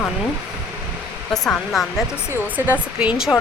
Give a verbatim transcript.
ਤੁਹਾਨੂੰ ਪਸੰਦ ਆਉਂਦਾ ਤੁਸੀਂ ਉਸੇ ਦਾ ਸਕਰੀਨਸ਼ਾਟ